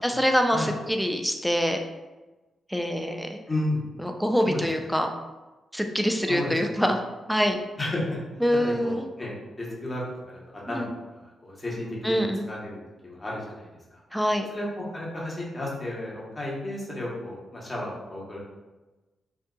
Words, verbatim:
だ、それが、ま、すっきりして、ええ、ま、ご褒美というか、すっきりするというか、はい。うただね、ーん。こう、ね、デスクワークとかだとうん。頭とかがこう精神的にもうんうん。疲れる時もあるじゃないですか。はい。それをこう軽く走って汗をかいて、それをこう、ま、シャワーとかお風呂